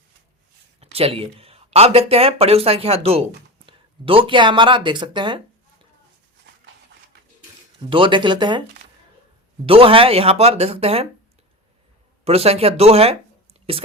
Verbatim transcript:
चलिए अब देखते हैं प्रयोग संख्या दो। दो क्या है हमारा, देख सकते हैं, दो देख लेते हैं। दो है यहां पर, देख सकते हैं प्रयोग संख्या दो है।